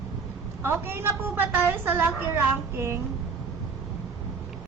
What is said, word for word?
Okay na po ba tayo sa Lucky Ranking?